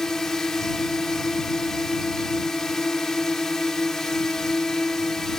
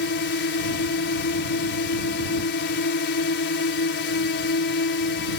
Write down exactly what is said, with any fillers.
(no speech)